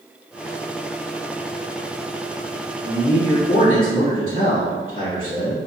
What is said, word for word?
We need your coordinates in order to tell, Tiger said.